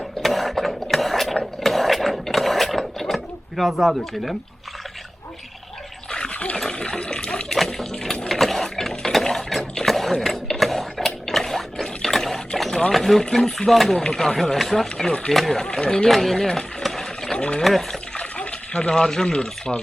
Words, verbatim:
Biraz daha dökelim. Evet. Şu an döktüğümüz sudan dolduk arkadaşlar. Yok, geliyor. Evet, geliyor yani. geliyor. Evet. Tabii harcamıyoruz fazla.